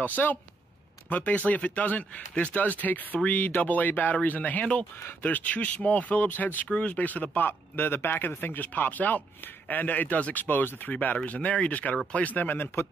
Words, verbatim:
cell. But basically, if it doesn't, this does take three double A batteries in the handle. There's two small Phillips head screws. Basically, the, pop, the, the back of the thing just pops out, and it does expose the three batteries in there. You just got to replace them and then put